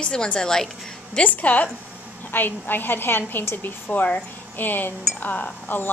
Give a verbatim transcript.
These are the ones I like. This cup I, I had hand painted before in uh, a